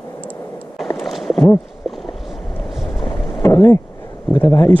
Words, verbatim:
Allez, we gaan even ijs